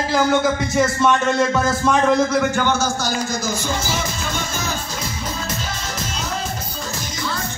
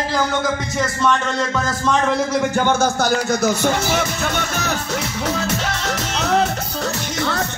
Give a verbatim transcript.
हम लोग के पीछे स्मार्ट वैल्यू एक बार स्मार्ट वैल्यू के लिए जबरदस्त तालियों से दोस्तों।